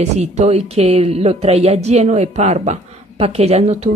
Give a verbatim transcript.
y que lo traía lleno de parva para que ellas no tuvieran